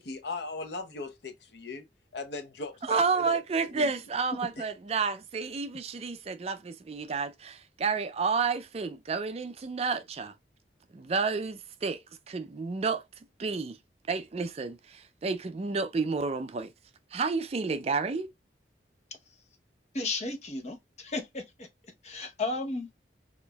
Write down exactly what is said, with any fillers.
I, I love your sticks for you, and then drops. Oh my goodness! Oh my god! Nah, see, even Shanice said, "Love this for you, Dad." Gary, I think going into nurture, those sticks could not be. They listen, they could not be more on point. How you feeling, Gary? A bit shaky, you know. um,